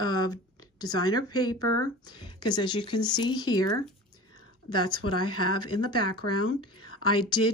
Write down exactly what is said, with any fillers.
of designer paper, because as you can see here, that's what I have in the background. I did